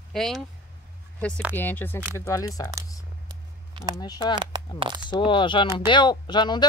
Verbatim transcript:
em recipientes individualizados. Mas já amassou, já não deu, já não deu